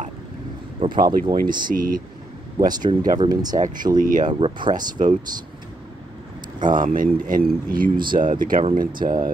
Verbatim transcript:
We're probably going to see Western governments actually uh, repress votes um, and, and use uh, the government uh,